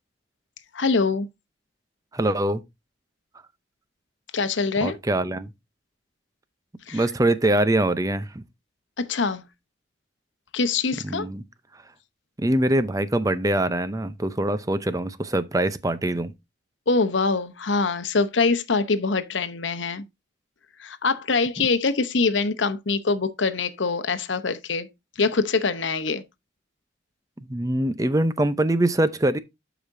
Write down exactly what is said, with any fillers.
Hello. Hello. क्या चल रहा है? और क्या हाल है? बस थोड़ी तैयारियां हो रही हैं। अच्छा। किस चीज़ का? हम्म, ये मेरे भाई का बर्थडे आ रहा है ना, तो थोड़ा सोच रहा हूँ उसको सरप्राइज पार्टी दूँ। ओह वाह। हाँ, सरप्राइज पार्टी बहुत ट्रेंड में है। आप ट्राई किए क्या किसी इवेंट कंपनी को बुक करने को ऐसा करके, या खुद से करना है ये? इवेंट कंपनी भी सर्च करी,